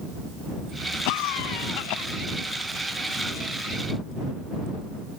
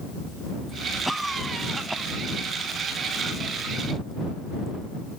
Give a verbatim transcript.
(no speech)